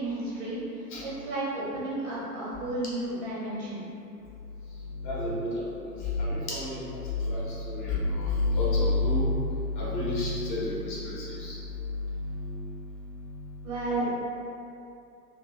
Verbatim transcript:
in history, it's like opening up a whole new dimension. That's a good approach. Have you found any particular story or author who have really shifted your perspectives? Well,